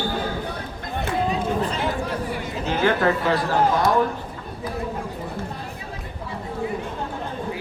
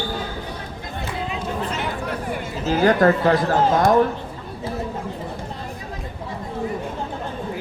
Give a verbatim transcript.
Padilla, third personal foul.